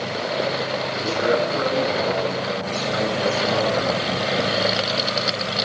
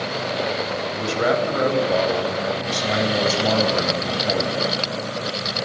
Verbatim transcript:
Trap metal,